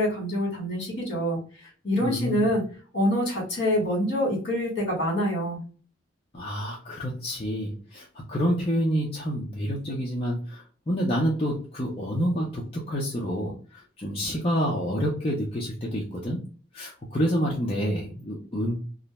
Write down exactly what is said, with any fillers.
감정을 담는 시기죠. 이런 시는 음. 언어 자체에 먼저 이끌릴 때가 많아요. 아 그렇지. 아 그런 표현이 참 매력적이지만 근데 나는 또 그 언어가 독특할수록 좀 시가 어렵게 느껴질 때도 있거든. 어 그래서 말인데 그 음